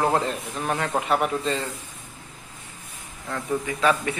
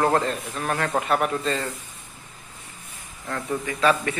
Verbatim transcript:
লগত এজন মানুহে কথা পাতোতে তাত বেছি